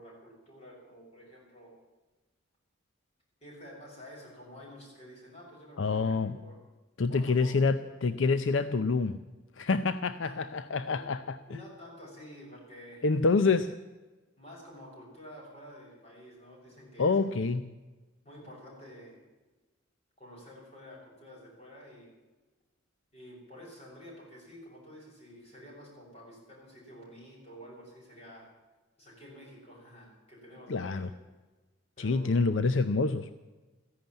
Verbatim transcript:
la cultura, como por ejemplo, esta pasa eso, como hay muchos que dicen, no, pues yo me voy a ir a Oh, Ecuador, tú te quieres ir a, te quieres ir a Tulum. no tanto así, porque Entonces, más como cultura fuera del país, ¿no? Dicen que es ok. muy, muy importante conocer fuera, culturas de fuera y, y por eso saldría, porque sí, como tú dices, si sería más como para visitar un sitio bonito o algo así, sería pues aquí en México, que tenemos varios, Claro. Sí, tienen pero lugares hermosos.